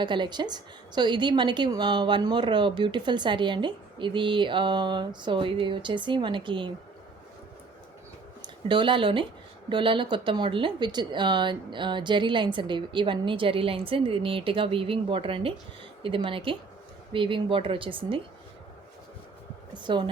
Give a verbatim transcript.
Collections. So ఇది మనకి one more beautiful sari అండి ఇది. సో ఇది వచ్చేసి మనకి డోలాలోనే డోలాలో కొత్త మోడల్ విచ్ జరీ లైన్స్ అండి. ఇవన్నీ జరీ లైన్స్. ఇది నీట్గా వీవింగ్ బార్డర్ అండి. ఇది మనకి వీవింగ్ బార్డర్ వచ్చేసింది. సో